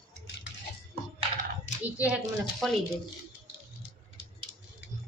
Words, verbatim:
એ કહે કે મને ખોલી દે.